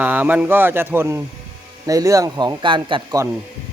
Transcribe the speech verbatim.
มันก็จะทนในเรื่องของการกัดก่อน